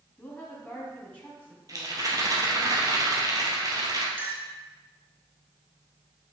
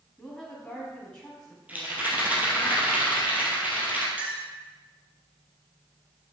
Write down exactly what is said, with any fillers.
You will have a guard for the trucks, of course, but no one else.